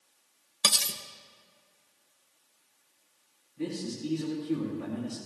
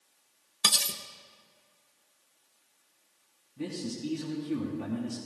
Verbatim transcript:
This is easily cured by medicine.